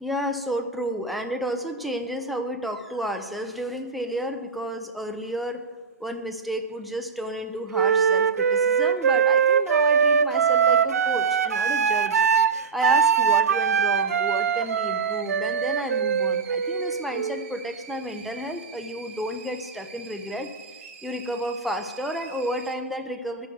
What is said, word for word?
Yeah, so true. And it also changes how we talk to ourselves during failure because earlier one mistake would just turn into harsh self criticism. But I think now I treat myself like a coach and not a judge. I ask what went wrong, what can be improved, and then I move on. I think this mindset protects my mental health. Uh, You don't get stuck in regret, you recover faster, and over time, that recovery